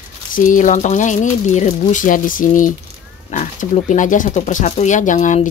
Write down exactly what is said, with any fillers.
Si lontongnya ini direbus ya di sini. Nah, ceplupin aja satu persatu ya, jangan di